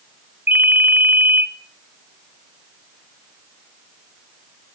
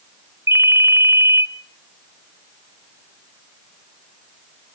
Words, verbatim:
(no speech)